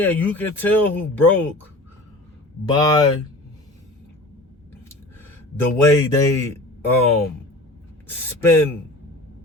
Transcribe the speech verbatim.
Yeah, you can tell who broke by the way they um spend